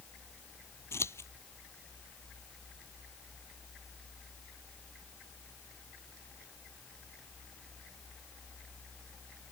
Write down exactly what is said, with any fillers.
(no speech)